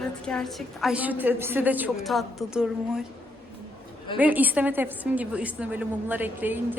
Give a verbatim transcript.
Evet gerçekten. Ay şu tepsi de çok tatlı durmuş. Benim isteme tepsim gibi üstüne böyle mumlar ekleyince.